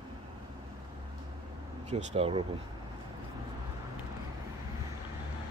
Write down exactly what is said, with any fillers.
Just horrible.